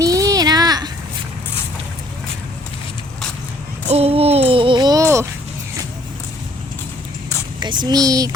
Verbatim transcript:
นี่นะโอ้ก็จะมี